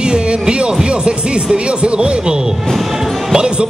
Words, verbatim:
Bien, Dios, Dios existe, Dios es bueno. Por eso